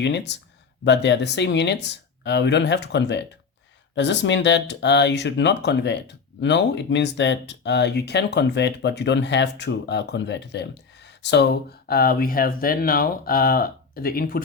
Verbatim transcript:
units, but they are the same units. Uh, we don't have to convert. Does this mean that uh, you should not convert? No, it means that uh, you can convert, but you don't have to uh, convert them. So uh, we have then now uh, the input